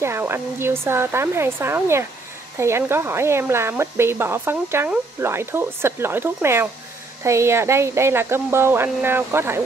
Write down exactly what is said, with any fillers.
Chào anh user tám hai sáu nha. Thì anh có hỏi em là mít bị bỏ phấn trắng, loại thuốc xịt loại thuốc nào. Thì đây đây là combo anh có thể